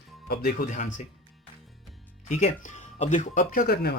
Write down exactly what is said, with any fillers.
अब देखो ध्यान से, ठीक है। अब देखो अब क्या करने